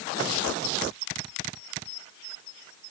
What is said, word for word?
(no speech)